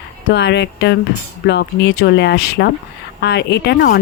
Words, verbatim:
তো আরও একটা ব্লগ নিয়ে চলে আসলাম। আর এটা না